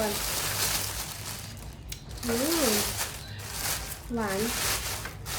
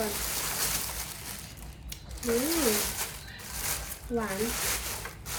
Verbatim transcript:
อืมหวาน